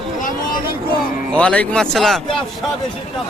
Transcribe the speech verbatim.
ওয়ালাইকুম আসসালাম।